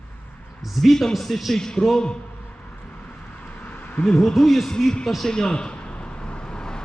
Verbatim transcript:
Звітом стечить кров, і він годує своїх пташенят.